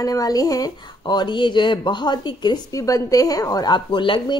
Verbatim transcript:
आने वाले हैं और ये जो है बहुत ही क्रिस्पी बनते हैं और आपको लग भी